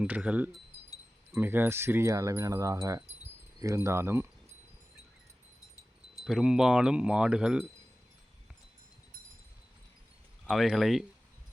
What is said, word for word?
கன்றுகள் மிக சிறிய அளவிலானதாக இருந்தாலும் பெரும்பாலும் மாடுகள் அவைகளை